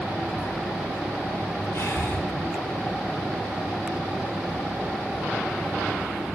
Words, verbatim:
(no speech)